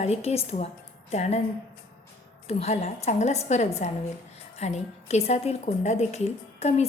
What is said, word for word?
काळे केस धुवा, त्यानंतर तुम्हाला चांगलाच फरक जाणवेल आणि केसातील कोंडा देखील कमी